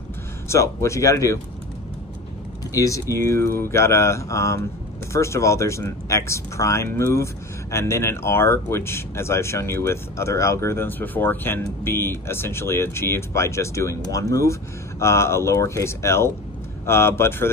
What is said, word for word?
So what you got to do is you got to, um, first of all, there's an X prime move, and then an R, which, as I've shown you with other algorithms before, can be essentially achieved by just doing one move, uh, a lowercase l. Uh, but for